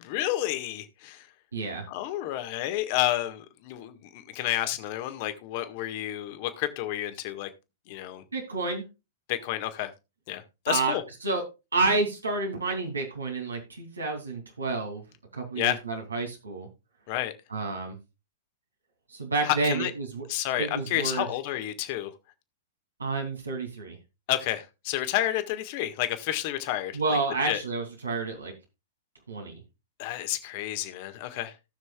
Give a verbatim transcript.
Really? Yeah. Alright, um, w m can I ask another one? Like, what were you what crypto were you into? Like, you know Bitcoin. Bitcoin, okay. Yeah, that's Uh, cool. so I started mining Bitcoin in, like, two thousand twelve, a couple Yeah. years out of high school. Right. Um so back Ho then, can I it was w Sorry, it I'm was curious, how worth old are you too? I'm thirty-three. Okay, so retired at thirty-three, like, officially retired, like, Well, legit. actually, I was retired at, like, twenty. That is crazy, man, okay.